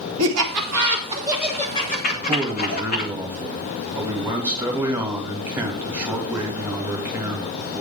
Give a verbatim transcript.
Poor little Reardon. But we went steadily on and camped a short way beyond our cairn.